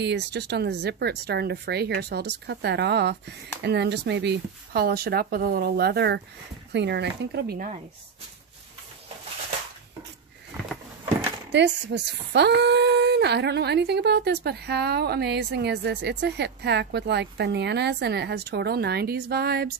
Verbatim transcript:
It's just on the zipper, it's starting to fray here, so I'll just cut that off and then just maybe polish it up with a little leather cleaner, and I think it'll be nice. This was fun! I don't know anything about this, but how amazing is this? It's a hip pack with like bananas, and it has total nineties vibes.